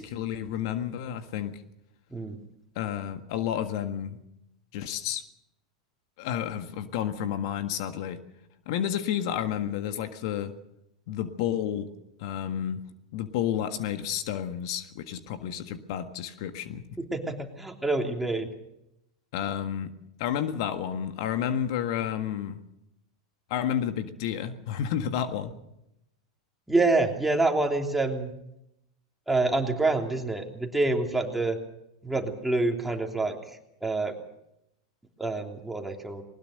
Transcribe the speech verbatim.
particularly remember. I think mm. uh, a lot of them just uh, have, have gone from my mind, sadly. I mean, there's a few that I remember. There's like the the bull, um, the bull that's made of stones, which is probably such a bad description. I know what you mean. Um, I remember that one. I remember. Um, I remember the big deer. I remember that one. Yeah, yeah, that one is um, uh, underground, isn't it? The deer with like the like the blue kind of like uh, um, what are they called?